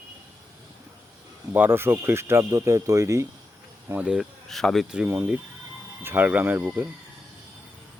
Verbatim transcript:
বারোশো খ্রিস্টাব্দতে তৈরি আমাদের সাবিত্রী মন্দির ঝাড়গ্রামের বুকে।